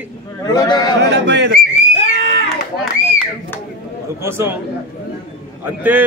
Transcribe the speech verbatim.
అందుకోసం అంతే